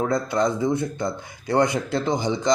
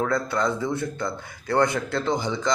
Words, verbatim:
थोड्यात त्रास देऊ शकतात, तेव्हा शक्यतो हलका